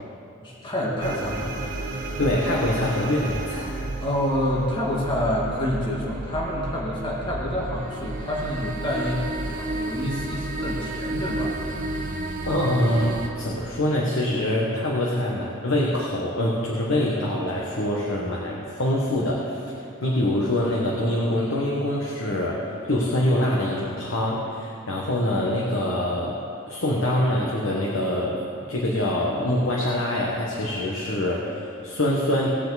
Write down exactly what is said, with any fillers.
泰泰餐。对，泰国菜和越南菜。呃，泰国菜可以接受，他们泰国菜泰国菜好吃，它是有带一有一丝丝的甜，对吧？嗯，怎么说呢？其实泰国菜胃口，嗯，就是味道来说是蛮丰富的。你比如说那个冬阴功，冬阴功是又酸又辣的一种汤。然后呢，那个宋当呢，这个那个这个叫木瓜沙拉呀，它其实是酸酸